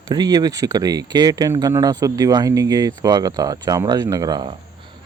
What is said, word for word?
ಪ್ರಿಯ ವೀಕ್ಷಕರೇ, K ten Kannada ಸುದ್ದಿವಾಹಿನಿಗೆ ಸ್ವಾಗತ. ಚಾಮರಾಜನಗರ